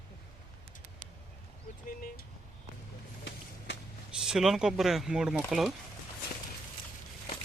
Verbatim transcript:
Ceylon కొబ్బరి మూడు మొక్కలు